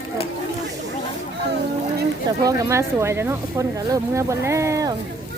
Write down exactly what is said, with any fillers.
แต่พวงกับมาสวยแล้วเนาะคนก็เริ่มเมื่อบนแล้ว